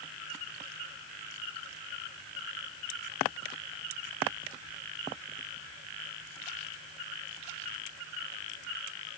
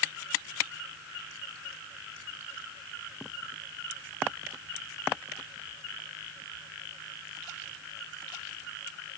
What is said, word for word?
(no speech)